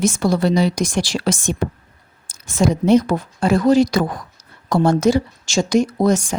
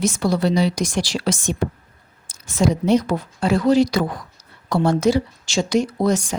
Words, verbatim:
дві з половиною тисячі осіб. Серед них був Григорій Трух, командир чоти У С